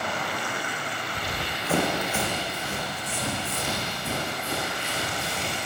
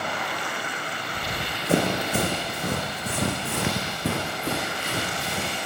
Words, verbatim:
(no speech)